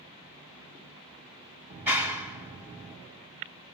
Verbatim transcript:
(no speech)